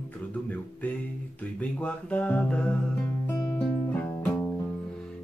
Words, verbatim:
Dentro do meu peito e bem guardada